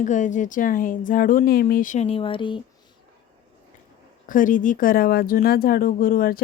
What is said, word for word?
गरजेचे आहे. झाडू नेहमी शनिवारी खरेदी करावा. जुना झाडू गुरुवारच्या